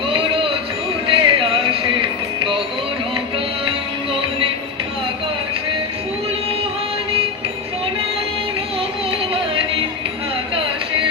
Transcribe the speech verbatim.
আকাশে